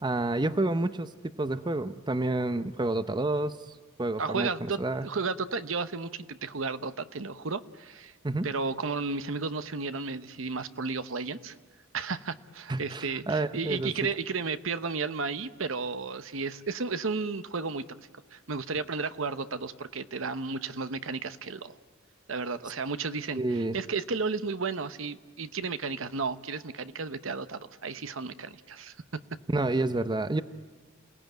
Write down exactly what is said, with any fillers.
Ah, yo juego muchos tipos de juego. También juego Dota dos, juego Ah, Fortnite juegas, cuando se Dot- da. juegas Dota. Yo hace mucho intenté jugar Dota, te lo juro. Ujú. Pero como mis amigos no se unieron, me decidí más por League of Legends. Este, Ah, y, y, y, cré- y sí. créeme, pierdo mi alma ahí, pero sí, es, es un, es un juego muy tóxico. Me gustaría aprender a jugar Dota dos porque te da muchas más mecánicas que LoL. La verdad, o sea, muchos dicen, es Sí. que, es que LoL es muy bueno, sí, y tiene mecánicas. No, ¿quieres mecánicas? Vete a Dota dos. Ahí sí son mecánicas. No, y es verdad.